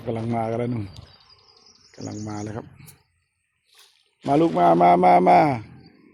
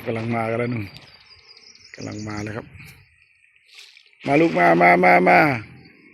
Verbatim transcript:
กำลังมากันแล้วนุ่นกำลังมาเลยครับมาลูกมามามามา